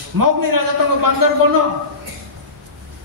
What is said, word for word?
Mau nih raga toko bandar bono.